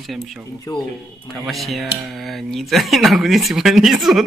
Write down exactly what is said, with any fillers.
效果。感谢你这哪个你怎么你做？